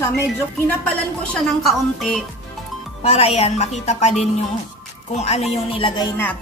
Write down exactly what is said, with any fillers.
Medyo kinapalan ko siya ng kaunti para yan makita pa din yung kung ano yung nilagay natin.